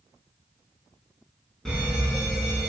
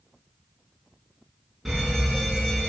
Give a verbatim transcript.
(no speech)